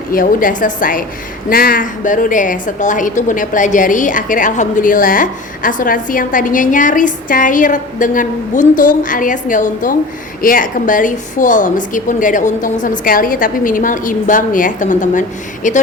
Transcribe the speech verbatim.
Ya udah selesai. Nah baru deh setelah itu Bunda pelajari, akhirnya alhamdulillah asuransi yang tadinya nyaris cair dengan buntung alias nggak untung ya kembali full, meskipun nggak ada untung sama sekali tapi minimal imbang ya teman-teman. Itu